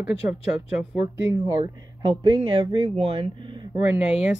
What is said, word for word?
Chup Chup Chup working hard, helping everyone. Renee